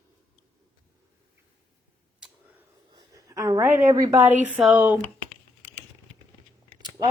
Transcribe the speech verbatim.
All right, everybody. So